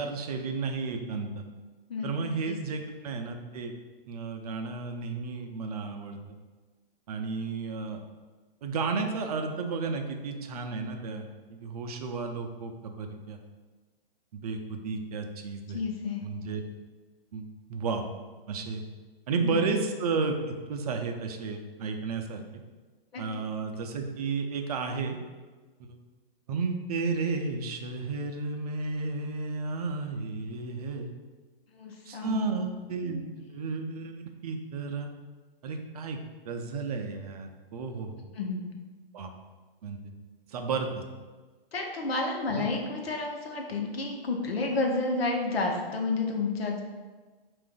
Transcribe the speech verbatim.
चार शैलींनाही एकांत. तर मग हेच नक्कीच. जे गाणं आहे ना, ते अ, गाणं नेहमी मला आवडतं. आणि अ, गाण्याचा अर्थ बघा ना, किती छान आहे ना, त्या होश वालों को खबर क्या, बेखुदी क्या चीज है. चीज़ है. म्हणजे वॉव! असे आणि बरेच अ, किस्सेच आहेत असे ऐकण्यासारखे. अ, नक्कीच. जसं की एक आहे, हम तेरे शहर में आए हैं मुसाफिर की तरह. अरे काय गझल आहे यार! हो, हो, हो. वाह! म्हणजे जबरदस्त. तर तुम्हाला मला एक विचारावसं वाटेल, की कुठले गझल गायक जास्त म्हणजे तुमच्या